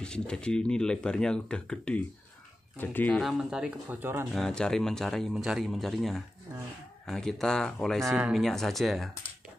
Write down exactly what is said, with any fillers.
di sini. Jadi ini lebarnya udah gede. Jadi cara mencari kebocoran. Nah, cari mencari mencari mencarinya. Nah, kita olesin nah. minyak saja.